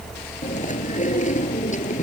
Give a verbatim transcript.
(no speech)